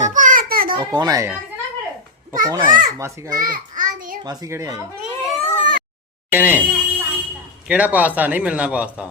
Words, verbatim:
ਉਹ ਕੌਣ ਆਇਆ ਉਹ ਕੌਣ ਆਇਆ ਮਾਸੀ ਕਹੇ ਮਾਸੀ ਕਿਹੜੇ ਆਏ ਕਿਹਨੇ ਕਿਹੜਾ ਪਾਸਤਾ ਨਹੀਂ ਮਿਲਣਾ ਪਾਸਤਾ